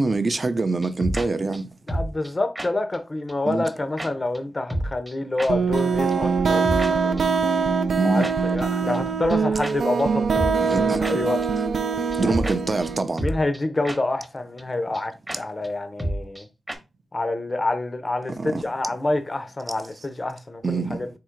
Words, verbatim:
ما يجيش حاجه ما ماكنتاير يعني. لا بالظبط، لا كقيمه ولا كمثلا لو انت هتخليه اللي هو دور بيس اكتر، لو هتختار مثلا حد يبقى بطل في اي وقت درو ماكنتاير طبعا. مين هيديك جوده احسن؟ مين هيبقى على يعني على ال على ال على الستيج على المايك احسن وعلى الستيج احسن وكل الحاجات دي.